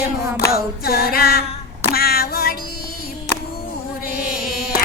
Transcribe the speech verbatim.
Bahuchara માવડી